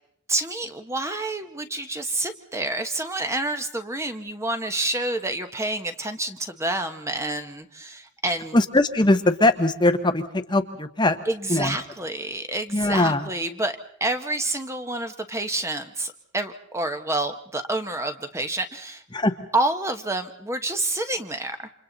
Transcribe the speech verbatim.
To me, why would you just sit there? If someone enters the room, you wanna show that you're paying attention to them and Well, and especially if it's the vet who's there to probably take help your pet, you know? Exactly, Yeah. exactly, but every single one of the patients, ev or well, the owner of the patient, all of them were just sitting there.